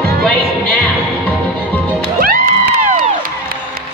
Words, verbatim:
right now.